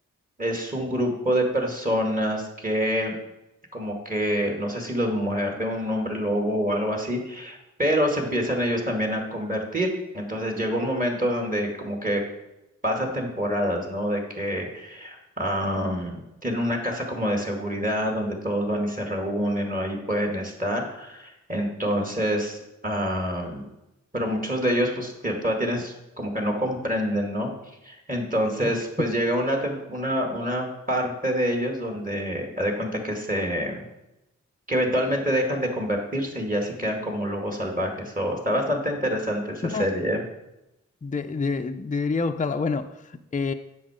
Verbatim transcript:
Es un grupo de personas que como que no sé si los muerde un hombre lobo o algo así, pero se empiezan ellos también a convertir. Entonces llega un momento donde como que pasa temporadas, ¿no? De que am, tienen una casa como de seguridad donde todos van y se reúnen o ahí pueden estar. Entonces, am, pero muchos de ellos pues que todavía tienes como que no comprenden, ¿no? Entonces, pues llega una, tem- una, una parte de ellos donde da de cuenta que se, que eventualmente dejan de convertirse y ya se quedan como lobos salvajes. So, está bastante interesante esa No, serie, ¿eh? de- de- debería buscarla. Bueno,